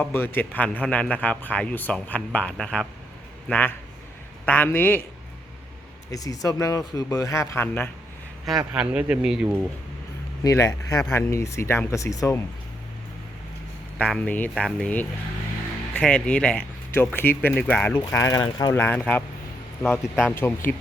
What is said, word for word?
เบอร์ เจ็ดพัน เท่านั้นนะครับขายอยู่ สองพัน บาทนะครับนะตามนี้ไอ้สีส้มนั่นก็คือเบอร์ ห้าพัน นะ ห้าพัน ก็จะมีอยู่นี่แหละ ห้าพัน มีสีดำกับสีส้มตามนี้ตามนี้แค่นี้แหละจบคลิปกันดีกว่าลูกค้ากำลังเข้าร้านครับเราติดตามชมคลิป